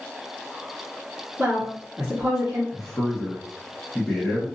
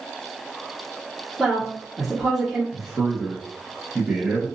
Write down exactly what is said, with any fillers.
Well, I suppose it can... Further, he made it.